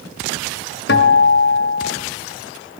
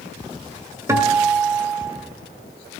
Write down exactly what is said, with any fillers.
(no speech)